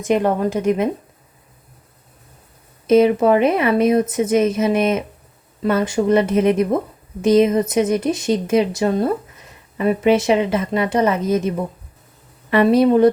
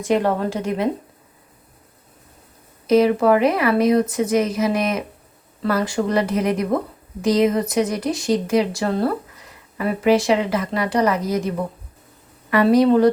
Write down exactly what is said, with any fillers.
যে লবণটা দিবেন। এরপরে আমি হচ্ছে যে এখানে মাংসগুলো ঢেলে দিব, দিয়ে হচ্ছে যেটি সিদ্ধের জন্য আমি প্রেসারের ঢাকনাটা লাগিয়ে দিব। আমি মূলত